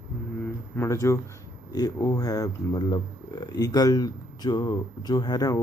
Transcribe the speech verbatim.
मतलब जो ये वो है मतलब ईगल जो जो है ना